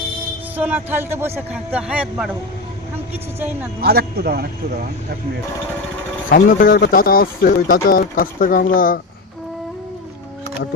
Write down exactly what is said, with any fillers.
সোনা থালতে বসে থাকতে হায়াত বাড়বো, আমি কিছু চাই না। আর একটু দাঁড়ান, একটু দাঁড়ান, এক মিনিট। সামনে থেকে একটা চাচা আসছে, ওই চাচার কাছ থেকে আমরা